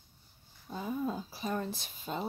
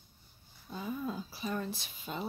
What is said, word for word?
Ah, Clarence Fell.